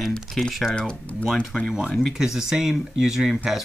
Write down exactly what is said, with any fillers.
and Katie Shadow one twenty-one because the same username and password